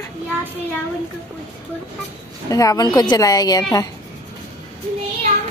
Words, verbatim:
या फिर रावण को कुछ रावण को जलाया गया था।